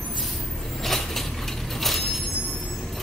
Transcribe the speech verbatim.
(no speech)